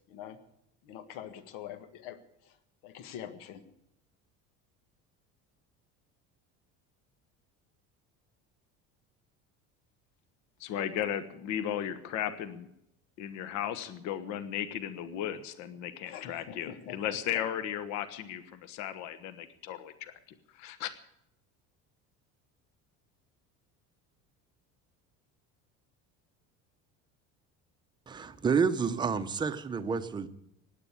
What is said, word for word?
You know, you're not clothed at all. Every, every, they can see everything. That's why you gotta leave all your crap in in your house and go run naked in the woods. Then they can't track you unless they already are watching you from a satellite. And then they can totally track you. There is this um, section in West